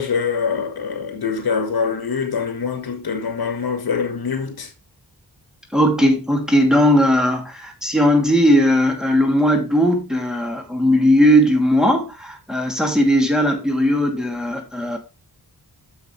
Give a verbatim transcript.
euh, devrait avoir lieu dans le mois d'août, normalement vers le mi-août. Ok, ok. Donc, euh, si on dit euh, le mois d'août euh, au milieu du mois, euh, ça c'est déjà la période euh,